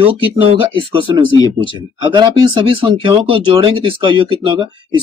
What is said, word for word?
योग कितना होगा, इस क्वेश्चन में से ये पूछेंगे। अगर आप इन सभी संख्याओं को जोड़ेंगे तो इसका योग कितना होगा,